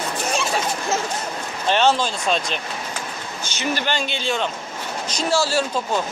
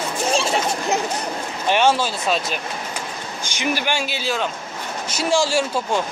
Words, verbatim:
Ayağınla oyna sadece. Şimdi ben geliyorum. Şimdi alıyorum topu.